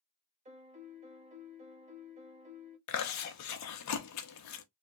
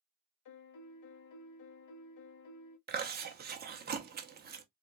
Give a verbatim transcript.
(no speech)